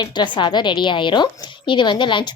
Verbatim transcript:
ட்ரெஸ்ஸாக தான் ரெடி ஆயிரும். இது வந்து லஞ்ச்